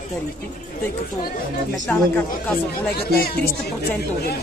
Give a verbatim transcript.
тарифи, тъй като метана, както казва колегата, е триста процента увеличен.